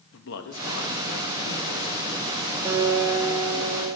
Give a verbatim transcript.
Blood is fine.